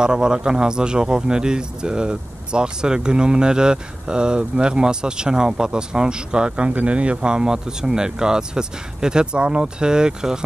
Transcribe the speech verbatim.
Կառավարական հանձնաժողովների ծախսերը, գնումները մեղմ ասած չեն համապատասխանում շուկայական գներին եւ համեմատություն ներկայացվեց։ Եթե ծանոթ եք